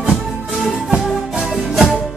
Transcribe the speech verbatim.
(no speech)